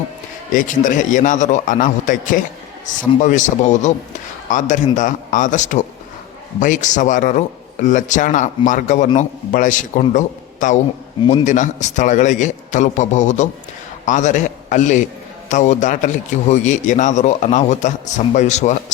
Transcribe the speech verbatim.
ಏಕೆಂದರೆ ಏನಾದರೂ ಅನಾಹುತಕ್ಕೆ ಸಂಭವಿಸಬಹುದು. ಆದ್ದರಿಂದ ಆದಷ್ಟು ಬೈಕ್ ಸವಾರರು ಲಚ್ಚಾಣ ಮಾರ್ಗವನ್ನು ಬಳಸಿಕೊಂಡು ತಾವು ಮುಂದಿನ ಸ್ಥಳಗಳಿಗೆ ತಲುಪಬಹುದು. ಆದರೆ ಅಲ್ಲಿ ತಾವು ದಾಟಲಿಕ್ಕೆ ಹೋಗಿ ಏನಾದರೂ ಅನಾಹುತ ಸಂಭವಿಸುವ